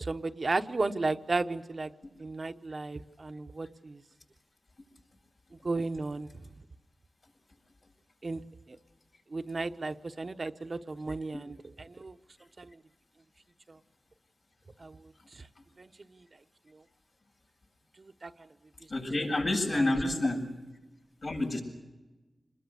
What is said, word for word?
somebody. I actually want to like dive into like the nightlife and what is going on in eh, with nightlife because I know that it's a lot of money and I know sometime in the in the future I would eventually like you know do that kind of a business. Okay, I'm So listening. I'm listening. Don't be dis-